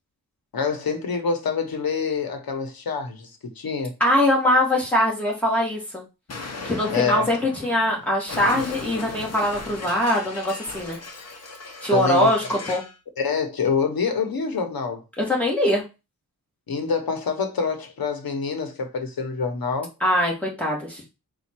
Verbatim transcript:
Ah, eu sempre gostava de ler aquelas charges que tinha. Ai, eu amava Charles, eu ia falar isso. Que no final É, sempre tinha a charge e também eu falava pros lados, um negócio assim, né? Tinha um também. horóscopo. É, eu lia, eu lia jornal. Eu também lia. E ainda passava trote para as meninas que apareciam no jornal. Ai, coitadas.